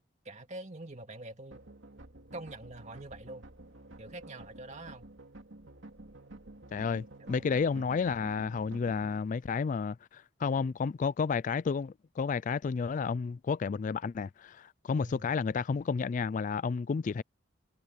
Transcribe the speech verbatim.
cả cái những gì mà bạn bè tôi công nhận là họ như vậy luôn, kiểu khác nhau là chỗ đó không. Trời ơi, mấy cái đấy ông nói là hầu như là mấy cái mà không, ông có có có vài cái tôi cũng có vài cái tôi nhớ là ông có kể một người bạn này, có một số cái là người ta không có công nhận nha, mà là ông cũng chỉ thấy